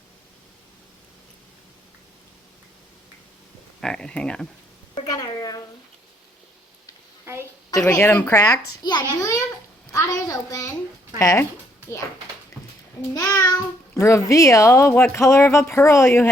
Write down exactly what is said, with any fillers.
All right, hang on. We're gonna um, right? Did okay, we get so, them cracked? Yeah, Julia's eyes open. Okay. Yeah. And now reveal what color of a pearl you have.